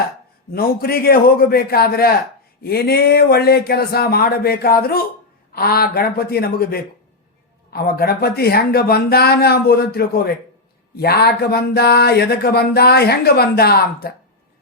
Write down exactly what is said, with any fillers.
ನೌಕರಿಗೆ ಹೋಗಬೇಕಾದ್ರೆ ಏನೇ ಒಳ್ಳೆಯ ಕೆಲಸ ಮಾಡಬೇಕಾದರೂ ಆ ಗಣಪತಿ ನಮಗೆ ಬೇಕು. ಅವ ಗಣಪತಿ ಹೆಂಗೆ ಬಂದಾನ ಎಂಬುದನ್ನು ತಿಳ್ಕೋಬೇಕು. ಯಾಕೆ ಬಂದ, ಎದಕ್ಕೆ ಬಂದ, ಹೆಂಗೆ ಬಂದ ಅಂತ.